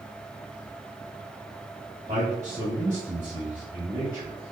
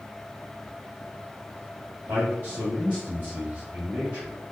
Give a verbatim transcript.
By some instances in nature,